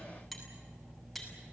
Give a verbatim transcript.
(no speech)